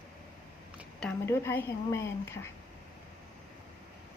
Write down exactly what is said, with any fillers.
ตามมาด้วยไพ่แฮงแมนค่ะ